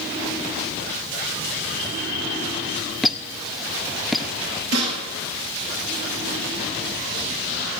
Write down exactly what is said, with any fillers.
(no speech)